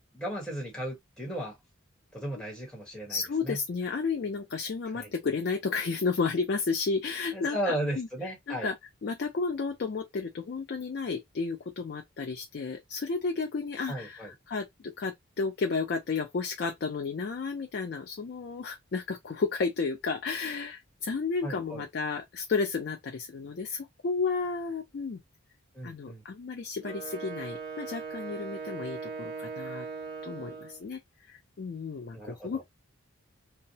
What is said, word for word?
我慢せずに買うっていうのは、とても大事かもしれないですね。そうですね。ある意味なんか旬は待ってはい。くれないとかいうのもありますし、え、なんかそうでうん、すね。はい。なんかまた今度と思ってるとほんとにないっていうこともあったりして、それで逆に、あ、はいはい。か買っておけばよかった、いや欲しかったのになみたいな、そのなんか後悔というか、残念感もはいはい。またストレスになったりするので、そこは、うん、あの、うんうん。あんまり縛りすぎない、ま、若干緩めてもいいところかなと思いますね。うんうん、ま、ごほなるほど。